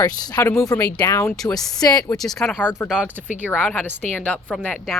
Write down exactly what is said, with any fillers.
how to move from a down to a sit, which is kind of hard for dogs to figure out how to stand up from that down.